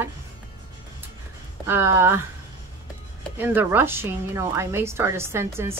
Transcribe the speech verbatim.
uh, in the rushing, you know, I may start a sentence